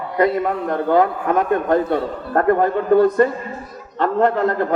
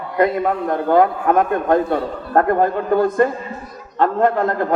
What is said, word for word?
হে ঈমানদারগণ আমাকে ভয় করো। তাকে ভয় করতে বলছে? আল্লাহ তাআলাকে।